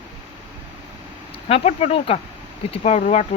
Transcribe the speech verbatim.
हा पटपट उरका किती पावडर वाटू